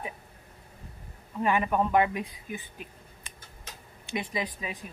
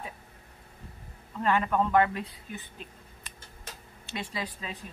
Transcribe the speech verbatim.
Hinahanap akong barbecue stick. Slice, slice, slice.